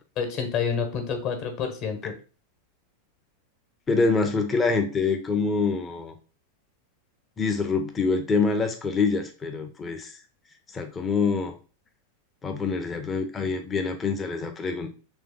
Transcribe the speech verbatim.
Ochenta y uno punto cuatro por ciento. Pero es más porque la gente ve como disruptivo el tema de las colillas, pero pues está como para ponerse a pe- a bien, bien a pensar esa pregunta.